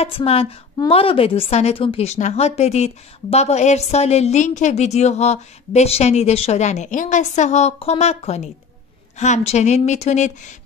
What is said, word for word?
حتما ما رو به دوستانتون پیشنهاد بدید و با ارسال لینک ویدیوها به شنیده شدن این قصه ها کمک کنید. همچنین میتونید